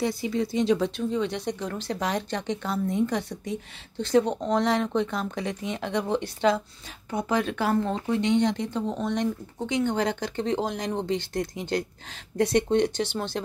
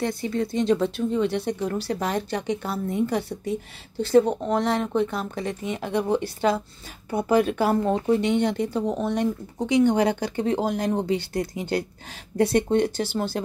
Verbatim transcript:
औरतें ऐसी भी होती हैं जो बच्चों की वजह से घरों से बाहर जाके काम नहीं कर सकती, तो इसलिए वो ऑनलाइन कोई काम कर लेती हैं। अगर वो इस तरह प्रॉपर काम और कोई नहीं जानती तो वो ऑनलाइन कुकिंग वगैरह करके भी ऑनलाइन वो बेच देती हैं। जैसे कोई अच्छे समोसे